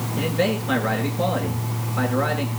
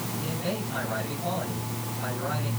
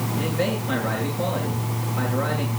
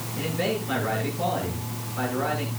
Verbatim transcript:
and invades my right of equality by deriving